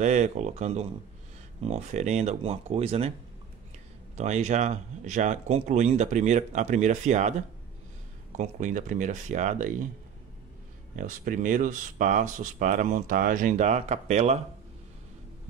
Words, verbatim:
é, colocando um, uma oferenda, alguma coisa, né? Então aí já, já concluindo a primeira, a primeira fiada, concluindo a primeira fiada aí, é os primeiros passos para a montagem da capela